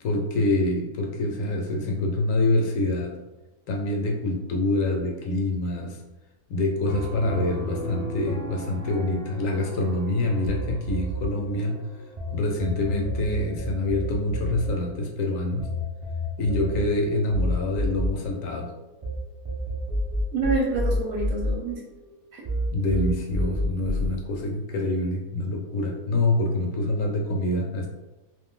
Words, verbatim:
porque, porque o sea, se, se encuentra una diversidad también de culturas, de climas, de cosas para ver bastante, bastante bonita. La gastronomía, mira que aquí en Colombia recientemente se han abierto muchos restaurantes peruanos y yo quedé enamorado del lomo saltado. Uno de mis platos favoritos, debo mencionar. Delicioso, no es una cosa increíble, una locura. No, porque me puse a hablar de comida.